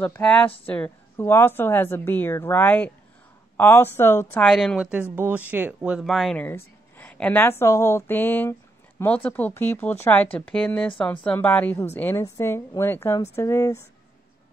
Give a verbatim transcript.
The pastor who also has a beard, right? Also tied in with this bullshit with minors. And that's the whole thing. Multiple people tried to pin this on somebody who's innocent when it comes to this.